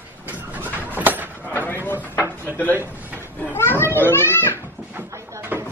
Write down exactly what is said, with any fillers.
Ahora mismo, mételo ahí. A ver un poquito.